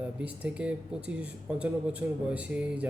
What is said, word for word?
বিশ থেকে পঁচিশ পঞ্চান্ন বছর বয়সী